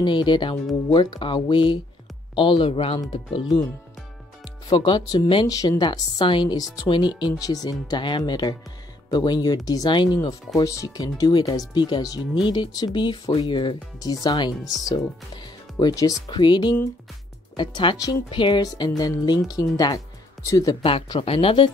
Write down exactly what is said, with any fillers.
needed, and we'll work our way all around the balloon. Forgot to mention that sign is twenty inches in diameter, but when you're designing, of course, you can do it as big as you need it to be for your designs. So we're just creating, attaching pairs and then linking that to the backdrop. Another